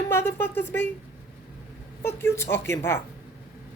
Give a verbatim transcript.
motherfuckers be? Fuck you talking about?